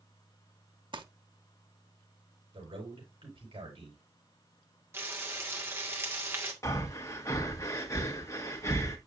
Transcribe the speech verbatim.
The road to Picardy.